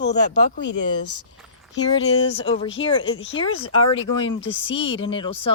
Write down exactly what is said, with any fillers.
that buckwheat is. Here it is over here. It, here's already going to seed and it'll sell